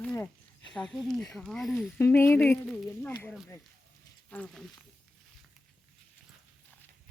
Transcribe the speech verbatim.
சகதி காடு மேடு எல்லாம் போகிறோம்.